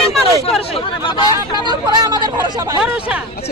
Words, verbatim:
মানুষ করবে, আমাদের ভরসা ভরসা।